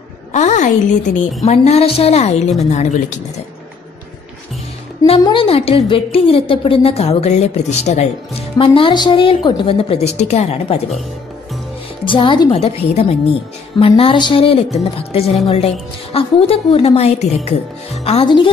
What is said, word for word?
ആ ഐല്യത്തിനെ മണ്ണാറശാല ഐല്യം എന്നാണ് വിളിക്കുന്നത്. നമ്മുടെ നാട്ടിൽ വെട്ടി നിരത്തപ്പെടുന്ന കാവുകളിലെ പ്രതിഷ്ഠകൾ മണ്ണാറശാലയിൽ കൊണ്ടുവന്ന് പ്രതിഷ്ഠിക്കാറാണ് പതിവ്. ജാതി മത ഭേദമന്യേ മണ്ണാറശാലയിൽ എത്തുന്ന ഭക്തജനങ്ങളുടെ അഭൂതപൂർണമായ തിരക്ക് ആധുനിക